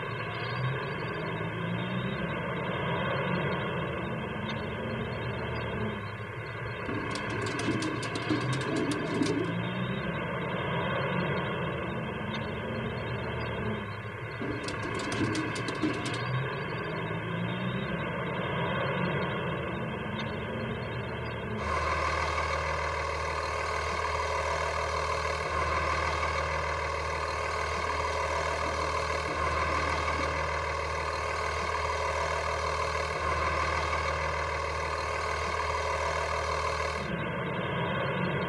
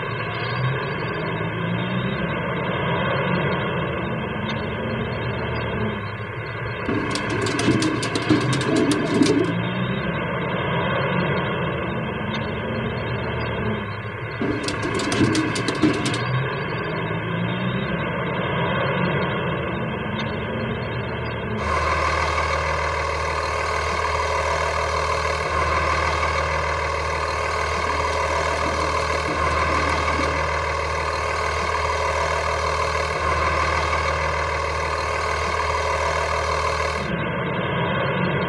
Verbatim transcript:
(no speech)